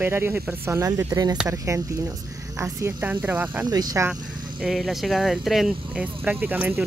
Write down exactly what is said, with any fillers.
Operarios y personal de trenes argentinos. Así están trabajando y ya eh, la llegada del tren es prácticamente un